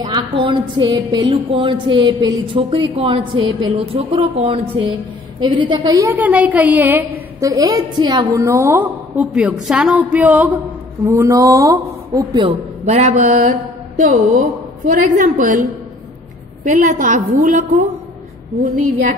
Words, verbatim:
આ કોણ છે, પેલું કોણ છે, પેલી છોકરી કોણ છે, પેલો છોકરો કોણ છે, એવી રીતે કહીએ કે નહીં કહીએ? તો એ જ છે આ વુનો ઉપયોગ. શાનો ઉપયોગ? વુનો ઉપયોગ. બરાબર. તો ફોર એક્ઝામ્પલ પહેલા તો આ વુ લખો. વુની વ્યાખ્યા